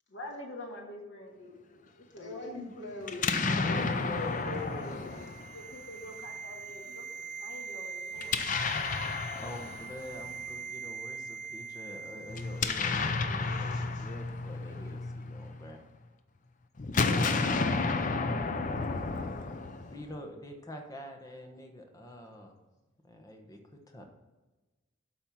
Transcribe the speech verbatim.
Why niggas on my face wearing these? Hey, why you playing with me? Oh, blood, I'm gonna get a worse picture of your ass. Yeah, for the ass, you know, bro. You know, they cockeyed that nigga, uh, man, they quit talking.